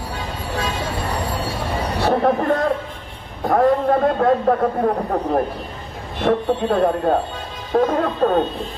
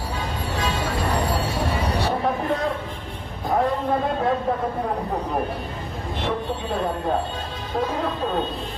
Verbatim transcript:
শেখ হাসিনার ভাইয়ের নামে ব্যাংক ডাকাতির অভিযোগ রয়েছে, সত্য কিনা জানি না, অভিযুক্ত রয়েছে।